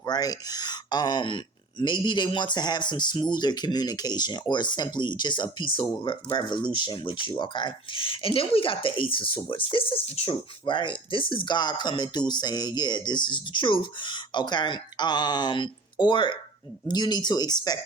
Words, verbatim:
right? Um, maybe they want to have some smoother communication or simply just a peaceful re- revolution with you, okay? And then we got the Ace of Swords. This is the truth, right? This is God coming through saying, yeah, this is the truth, okay? Um, or you need to expect